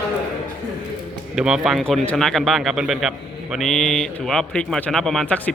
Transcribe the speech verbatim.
เดี๋ยวมาฟังคนชนะกันบ้างครับเพื่อนๆครับวันนี้ถือว่าพลิกมาชนะประมาณสักสิบ